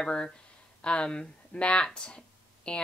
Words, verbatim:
Um, Matt